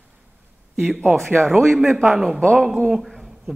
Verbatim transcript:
I ofiarujmy Panu Bogu